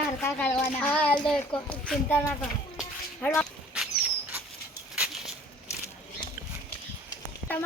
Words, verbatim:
હરકા કાઢવાના. હા દેખો ચિંતા ના કરો. હેલો